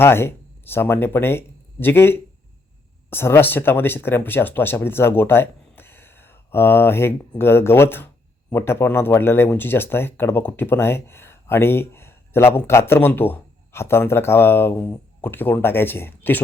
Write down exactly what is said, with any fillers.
हा आहे. सामान्यपणे जे काही सर्रास शेतामध्ये शेतकऱ्यांपाशी असतो अशा पद्धतीचा गोठा आहे. हे ग गवत मोठ्या प्रमाणात वाढलेलं आहे, उंची जास्त आहे, कडबा कुट्टी पण आहे आणि त्याला आपण कातर म्हणतो, हाताने त्याला का कुटके करून टाकायचे ते